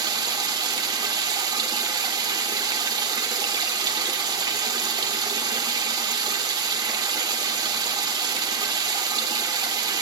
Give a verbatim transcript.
(no speech)